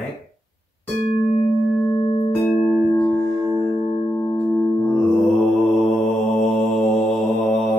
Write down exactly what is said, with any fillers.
Okay.